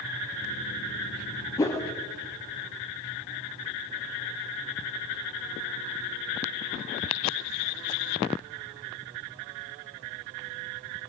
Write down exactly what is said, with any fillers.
(no speech)